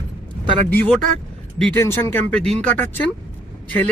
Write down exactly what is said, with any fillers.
তারা D voter, detention ক্যাম্পে দিন কাটাচ্ছেন।